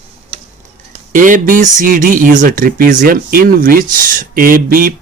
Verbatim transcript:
A B C D is a trapezium in which A B